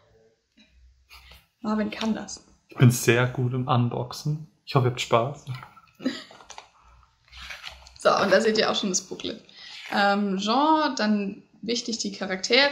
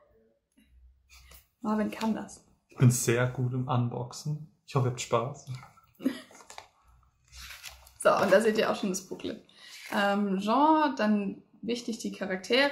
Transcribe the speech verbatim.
Marvin kann das. Ich bin sehr gut im Unboxen. Ich hoffe, ihr habt Spaß. So, und da seht ihr auch schon das Booklet. Ähm, Genre, dann wichtig die Charaktere.